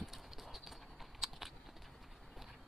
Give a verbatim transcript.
(no speech)